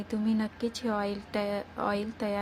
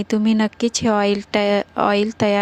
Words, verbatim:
तुम्ही नक्कीच हे ऑइल तया ऑइल तयार